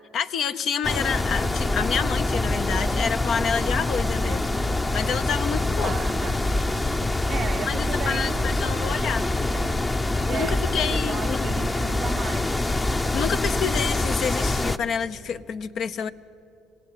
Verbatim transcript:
Assim, eu tinha, mas era. A, a minha mãe tinha, na verdade, era panela de arroz, né, mesmo? Mas eu não tava muito bom. É, eu Mas essa procurei. panela de pressão eu vou olhar. Eu nunca É, fiquei. então a gente precisa mais. Nunca pesquisei assim, se existia panela de, fe- de pressão